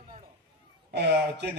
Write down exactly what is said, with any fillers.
వచ్చేది